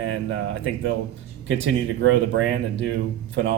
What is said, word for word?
And uh, I think they'll continue to grow the brand and do phenomenal.